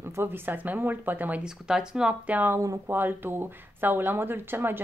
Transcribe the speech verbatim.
vă visați mai mult, poate mai discutați noaptea unul cu altul sau la modul cel mai